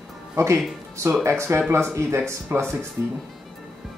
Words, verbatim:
Okay, so x squared plus eight x plus sixteen